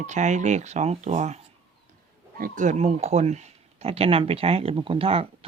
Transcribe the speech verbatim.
ใช้เลขสองตัวให้เกิดมงคลถ้าจะนำไปใช้ให้เกิดมงคลถ้า